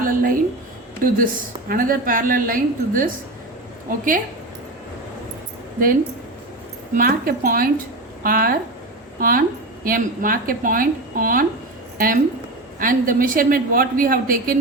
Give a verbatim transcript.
parallel line to this, another parallel line to this. Okay, then mark a point R on M, mark a point on M, and the measurement what we have taken